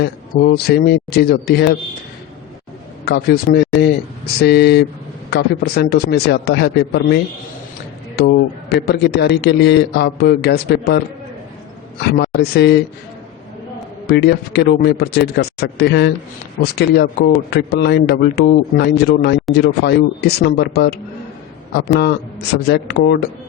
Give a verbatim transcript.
वो सेम ही चीज़ होती है। काफ़ी उसमें से काफ़ी परसेंट उसमें से आता है पेपर में। तो पेपर की तैयारी के लिए आप गैस पेपर हमारे से पीडीएफ के रूप में परचेज कर सकते हैं। उसके लिए आपको triple nine double two nine zero nine zero five इस नंबर पर अपना सब्जेक्ट कोड